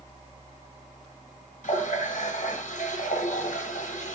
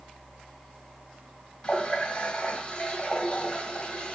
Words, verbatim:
(no speech)